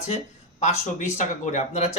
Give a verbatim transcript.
আছে পাঁচশো বিশ টাকা করে। আপনারা